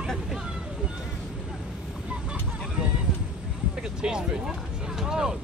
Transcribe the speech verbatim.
Like a teaspoon. Oh.